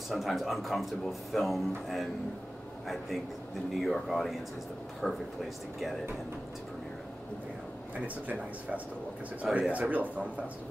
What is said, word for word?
Sometimes uncomfortable film, and I think the New York audience is the perfect place to get it and to premiere it. Yeah. And it's such a nice festival because it's, oh, yeah. it's a real film festival.